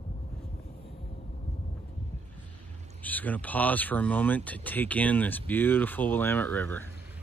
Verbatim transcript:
Just gonna pause for a moment to take in this beautiful Willamette River.